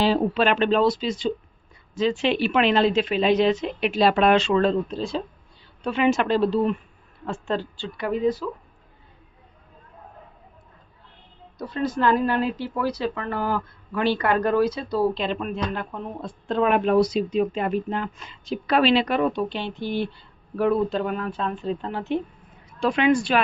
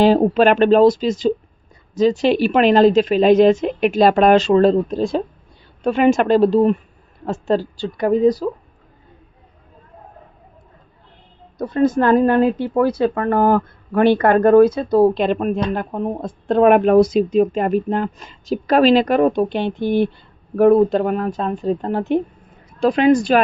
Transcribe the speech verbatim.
ઉપર આપણે blouse piece જે છે એ પણ એના લીધે ફેલાઈ જાય છે એટલે આપણા શોલ્ડર ઉતરે છે. તો ફ્રેન્ડ્સ આપણે બધું અસ્તર ચૂટકાવી દઈશું. તો ફ્રેન્ડ્સ નાની નાની ટીપ હોય છે પણ ઘણી કારગર હોય છે. તો ક્યારે પણ ધ્યાન રાખવાનું, અસ્તરવાળા બ્લાઉઝ સીવતી વખતે આવી રીતના ચિપકાવીને કરો તો ક્યાંયથી ગળું ઉતરવાના ચાન્સ રહેતા નથી. તો ફ્રેન્ડ્સ જો